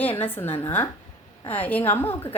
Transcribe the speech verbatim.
என்ன சொன்னான்னா, எங்கள் அம்மாவுக்கு